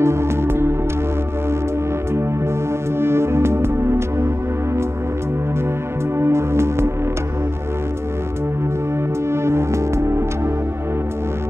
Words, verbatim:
(no speech)